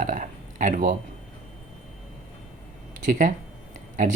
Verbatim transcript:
आ रहा है एडवर्ब, ठीक है।